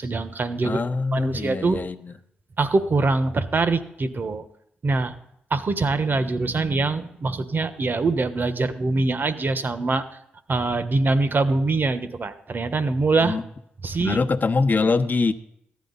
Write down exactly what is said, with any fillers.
Sedangkan joget ah, manusia iya, tuh iya, iya. aku kurang tertarik gitu. Nah, aku carilah jurusan yang maksudnya ya udah belajar buminya aja sama uh, dinamika buminya gitu kan. Ternyata nemulah hmm. si baru ketemu geologi.